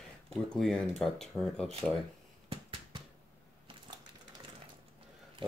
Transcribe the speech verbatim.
quickly and got turned upside